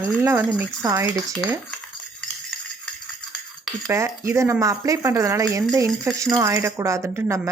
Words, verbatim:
நல்லா வந்து மிக்ஸ் ஆகிடுச்சு. இப்போ இதை நம்ம அப்ளை பண்ணுறதுனால எந்த இன்ஃபெக்ஷனும் ஆகிடக்கூடாதுன்ட்டு நம்ம